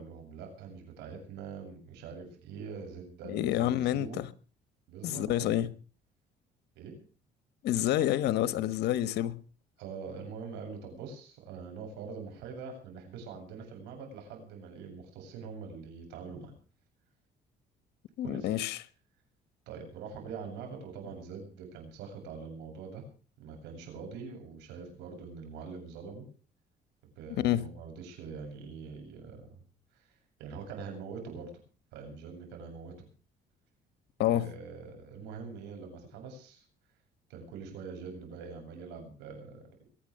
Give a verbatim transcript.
لهم لا مش بتاعتنا، مش عارف ايه، زد ايه يا عم انت؟ يسيبوه. ازاي بالظبط. صحيح؟ ايه. ازاي؟ ايوه انا بسأل ازاي يسيبه. آه المهم قال له طب بص، آه نقف في أرض محايدة، احنا نحبسه عندنا في المعبد لحد ما الايه المختصين هم اللي يتعاملوا معاه. كويس. ماشي. طيب راحوا بيه على المعبد، وطبعا زد كان ساخط على الموضوع ده، ما كانش راضي، وشايف برضو ان المعلم ظلمه، بان هو ما مم. رضيش يعني ايه، يعني هو كان هيموته برضو، فاهم، جن كان هيموته. اه. آه المهم ايه لما اتحبس، كان كل شوية جن بقى إيه عمال يلعب